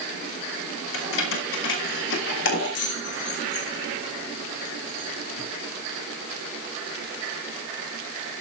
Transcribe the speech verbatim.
(no speech)